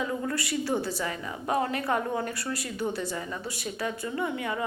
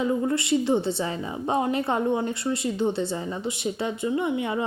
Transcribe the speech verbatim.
আলুগুলো সিদ্ধ হতে চায় না, বা অনেক আলু অনেক সময় সিদ্ধ হতে চায় না, তো সেটার জন্য আমি আরও